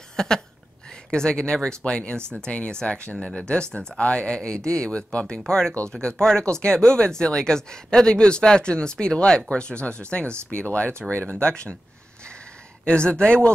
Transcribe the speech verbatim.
Because they can never explain instantaneous action at a distance, I A A D, with bumping particles, because particles can't move instantly, because nothing moves faster than the speed of light. Of course, there's no such thing as the speed of light, it's a rate of induction. Is that they will